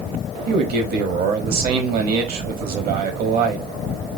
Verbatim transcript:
He would give the aurora the same lineage with the zodiacal light.